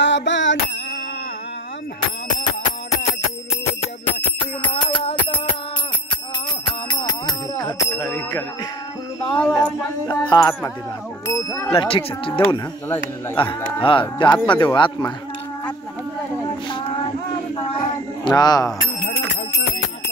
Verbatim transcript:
नाम हमारा गुरु जब सुनावा हाथ में दिनु हाथ में ठीक छ देऊ न हाँ हाथ में देऊ हाथ में हाँ